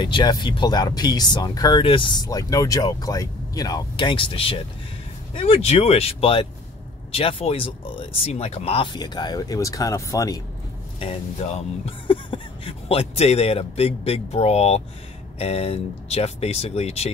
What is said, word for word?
Jeff, he pulled out a piece on Curtis, like no joke, like, you know, gangster shit. They were Jewish, but Jeff always seemed like a mafia guy. It was kind of funny. And um, one day they had a big, big brawl, and Jeff basically chased